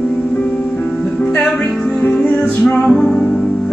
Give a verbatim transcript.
Everything is wrong.